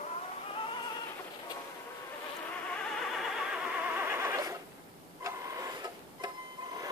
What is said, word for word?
(no speech)